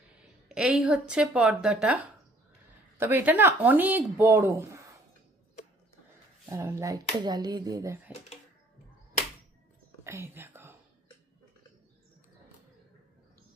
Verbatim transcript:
এই হচ্ছে পর্দাটা, তবে এটা না অনেক বড়। লাইটটা জ্বালিয়ে দিয়ে দেখাই, এই দেখো